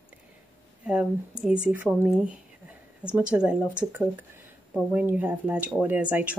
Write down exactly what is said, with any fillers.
um, easy for me, as much as I love to cook. But when you have large orders, I try